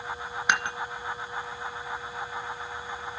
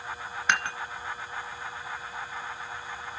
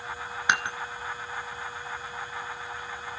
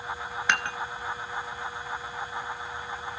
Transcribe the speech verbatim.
(no speech)